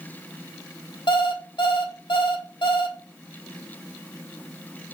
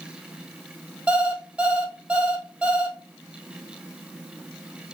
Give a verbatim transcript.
(no speech)